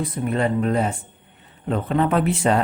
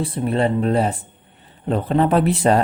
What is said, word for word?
sembilan belas. Loh, kenapa bisa?